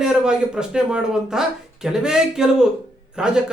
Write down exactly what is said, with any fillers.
ನೇರವಾಗಿ ಪ್ರಶ್ನೆ ಮಾಡುವಂತಹ ಕೆಲವೇ ಕೆಲವು ರಾಜಕಾರಣ